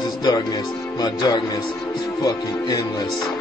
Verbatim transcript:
This darkness, my darkness is fucking endless.